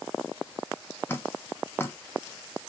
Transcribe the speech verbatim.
(no speech)